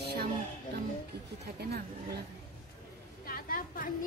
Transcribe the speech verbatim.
শামুক টামুক কি কি থাকে না ওগুলা